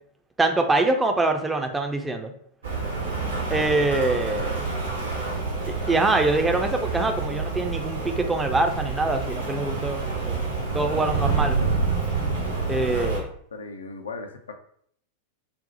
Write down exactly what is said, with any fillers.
Tanto para ellos como para Barcelona, estaban diciendo. Eh, y, y ajá, ellos dijeron eso porque ajá, como yo no tienen ningún pique con el Barça ni nada, sino que les gustó, todos jugaron normal. Eh, Pero igual, ese